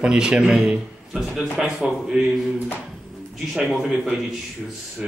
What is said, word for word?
poniesiemy i... Znaczy, drodzy Państwo, yy, dzisiaj możemy powiedzieć z